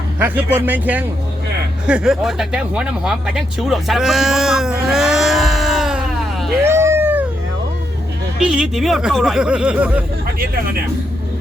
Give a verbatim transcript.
ฮะคือปนแมงแข้งโอ้แต่แต่หัวน้ำหอมกับยังชิวหรอกสารพัดที่เขาทำพี่หลีตีไม่เอาเก่าหน่อยก็ดีพันเอ็ดแล้วเนี่ย